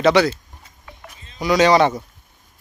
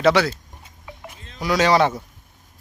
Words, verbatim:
డబ్బది ఉండు ఏమో నాకు